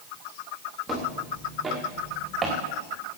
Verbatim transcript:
(no speech)